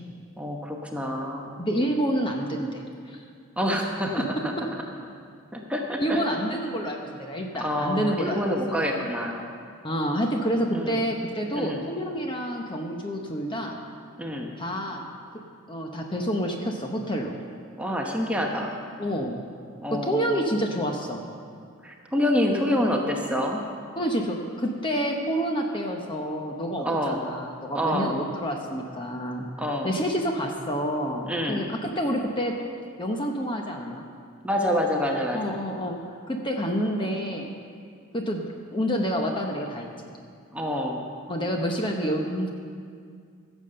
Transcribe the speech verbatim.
어 그렇구나. 근데 일본은 안 된대. 어. 일본은 안 되는 걸로 알고 있어 내가 일단. 안 되는 어 걸로 알고 일본은 못 있어. 가겠구나. 어 하여튼 그래서 그때 음. 그때도 음. 통영이랑 경주 둘 다 음. 다 그 어 다 배송을 시켰어 호텔로. 와 신기하다. 어. 그 통영이 진짜 어. 좋았어. 통영이 통영은 어땠어? 통영 진짜 좋 그때 코로나 때여서 너가 없었잖아. 어. 너가 몇 년 못 어. 들어왔으니까. 근데 어. 셋이서 갔어. 통영. 아 음. 그때 우리 그때 영상 통화하지 않았나? 맞아, 맞아, 맞아, 맞아. 어어어. 그때 갔는데 그것도 운전 내가 왔다 갔다 내가 다 했지. 어. 어 내가 몇 시간 그 여